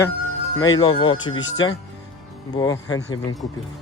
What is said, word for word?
mailowo oczywiście, bo chętnie bym kupił.